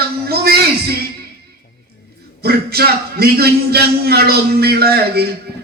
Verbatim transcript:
വീശി വൃക്ഷ നികുഞ്ചങ്ങളൊന്നിളകി